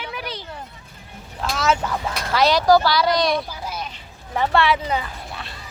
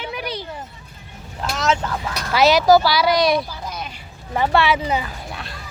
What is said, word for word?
Ah, tama. Kaya to, pare. Laban.